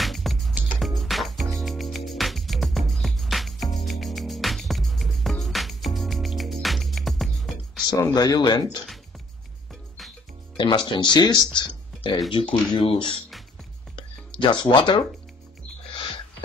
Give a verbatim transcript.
Sonda you length. I must insist, uh, you could use just water.